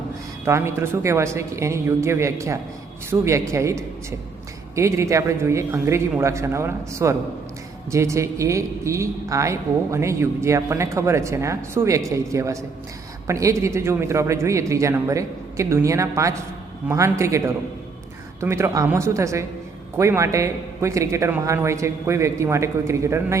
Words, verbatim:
તો આ મિત્રો શું કહેવાશે કે એની યોગ્ય વ્યાખ્યા સુવ્યાખ્યાયિત છે. એ જ રીતે આપણે જોઈએ અંગ્રેજી મૂળાક્ષરના સ્વરો જે છે એ, ઈ, આઈ, ઓ અને યુ, જે આપણને ખબર જ છે ને આ સુવ્યાખ્યાયિત કહેવાશે. પણ એ જ રીતે જો મિત્રો આપણે જોઈએ ત્રીજા નંબરે કે દુનિયાના પાંચ મહાન ક્રિકેટરો, તો મિત્રો આમાં શું થશે, કોઈ માટે કોઈ ક્રિકેટર મહાન હોય છે, કોઈ વ્યક્તિ માટે કોઈ ક્રિકેટર નહીં